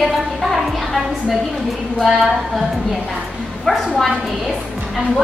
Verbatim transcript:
Kegiatan kita hari ini akan dibagi menjadi dua uh, kegiatan. First one is I'm